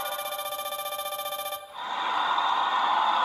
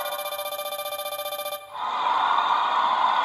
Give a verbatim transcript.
(no speech)